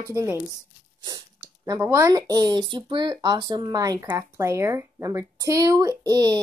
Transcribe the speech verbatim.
to the names. Number one is super awesome Minecraft player. Number two is